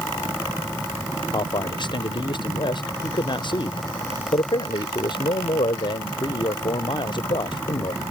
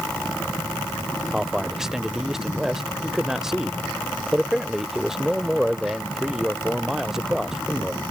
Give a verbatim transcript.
How far it extended to east and west, he could not see, but apparently it was no more than three or four miles across inland.